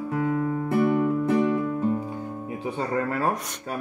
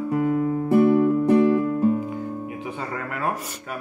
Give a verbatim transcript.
Y entonces re menor,